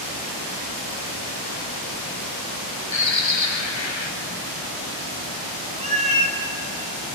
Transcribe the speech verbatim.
(no speech)